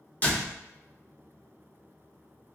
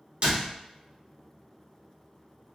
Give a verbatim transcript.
(no speech)